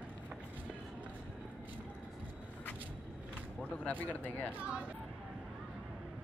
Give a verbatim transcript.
Photography करते क्या?